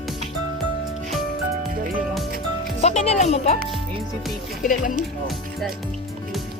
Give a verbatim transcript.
Pakilala mo pa? Kilala mo?